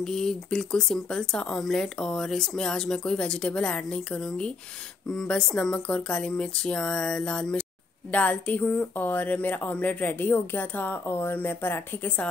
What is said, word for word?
बिल्कुल सिंपल सा ऑमलेट, और इसमें आज मैं कोई वेजिटेबल ऐड नहीं करूँगी, बस नमक और काली मिर्च या लाल मिर्च डालती हूँ। और मेरा ऑमलेट रेडी हो गया था और मैं पराठे के साथ